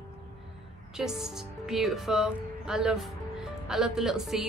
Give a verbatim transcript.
Just beautiful. I love I love the little sea